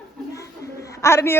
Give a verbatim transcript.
अरे